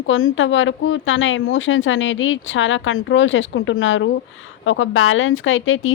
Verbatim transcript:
కొంతవరకు తన ఎమోషన్స్ అనేది చాలా కంట్రోల్ చేసుకుంటున్నారు. ఒక బ్యాలెన్స్‌కి అయితే తీ